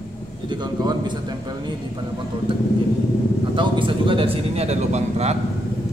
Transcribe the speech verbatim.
Jadi kawan-kawan bisa tempel nih di panel kontrol tek begini. Atau bisa juga dari sini nih ada lubang drat.